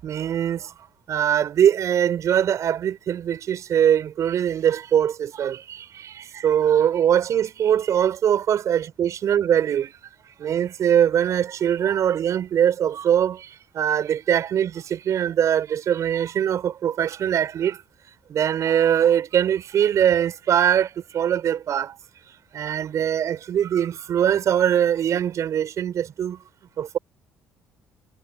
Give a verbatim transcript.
means uh, they enjoy the everything which is uh, included in the sports as well. So watching sports also offers educational value. Means uh, when uh, children or young players observe uh, the technique, discipline, and the determination of a professional athlete, then uh, it can be feel uh, inspired to follow their paths. And uh, actually, they influence our uh, young generation just to uh,